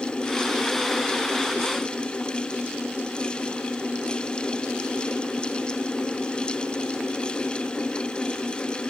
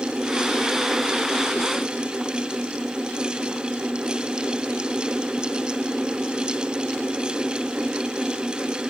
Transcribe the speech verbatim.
(no speech)